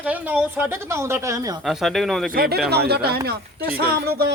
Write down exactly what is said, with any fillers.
ਨੌ ਸਾਢੇ ਕੁ ਨੌ ਦਾ ਟਾਈਮ ਆ ਸਾਢੇ ਕੁ ਨੌ ਦੇ ਕਰੀਬ ਟਾਈਮ ਆ ਤੇ ਸ਼ਾਮ ਨੂੰ